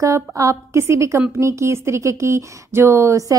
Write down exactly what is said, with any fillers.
cup आप किसी भी कंपनी की इस तरीके की जो